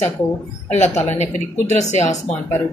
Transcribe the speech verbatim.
को अल्लाह ताला ने अपनी कुदरत से आसमान पर